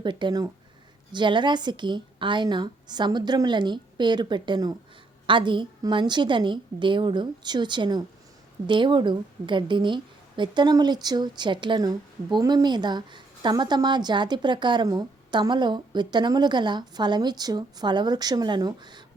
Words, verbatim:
పెట్టెను. జలరాశికి ఆయన సముద్రములని పేరు పెట్టెను. అది మంచిదని దేవుడు చూచెను. దేవుడు గడ్డిని, విత్తనములిచ్చు చెట్లను భూమి మీద తమ తమ జాతి ప్రకారము తమలో విత్తనములు గల ఫలమిచ్చు ఫలవృక్షములను